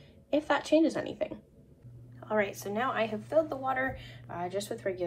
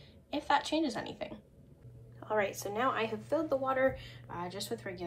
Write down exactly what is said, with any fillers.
if that changes anything. All right, so now I have filled the water uh, just with regular